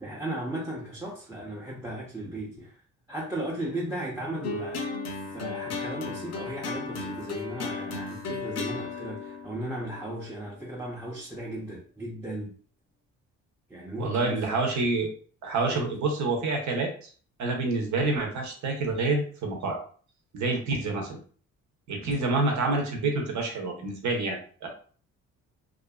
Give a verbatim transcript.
يعني انا عامه كشخص، لا انا بحب اكل البيت يعني. حتى لو اكل البيت ده هيتعمل في حاجات بسيطه، او هي حاجات بسيطه زي ان انا اعمل كبده زي ما انا قلت لك، او ان انا اعمل حواوشي. انا على فكره بعمل حواوشي سريع جدا جدا، يعني والله ممكن في. الحواشي حواشي بص، هو في اكلات انا بالنسبه لي ما ينفعش تاكل غير في مطاعم، زي البيتزا مثلا. البيتزا مهما اتعملت في البيت ما بتبقاش حلوه بالنسبه لي يعني.